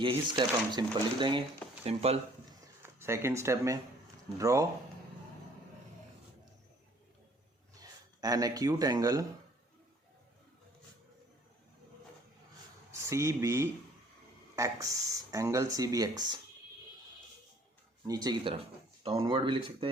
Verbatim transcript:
यही स्टेप हम सिंपल लिख देंगे, सिंपल। सेकंड स्टेप में draw an acute angle C B x, angle C B x नीचे की तरफ, डाउनवर्ड भी लिख सकते हैं।